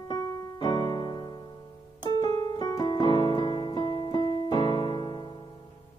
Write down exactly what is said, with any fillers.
(no speech)